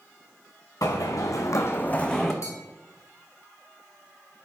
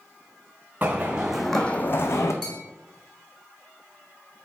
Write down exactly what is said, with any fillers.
(no speech)